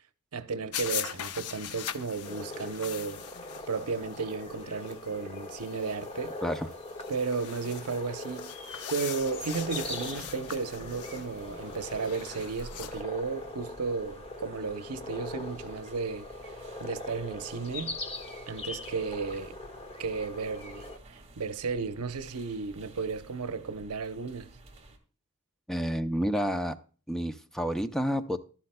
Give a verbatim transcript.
a tener que ver eso, ¿no? Que tanto como buscando propiamente yo encontrarme con cine de arte. Claro. Pero más bien fue algo así. Pero fíjate que también me está interesando como empezar a ver series, porque yo justo como lo dijiste, yo soy mucho más de, de estar en el cine antes que, que ver, ver series. No sé si me podrías como recomendar algunas. Eh, mira, mi favorita, pues,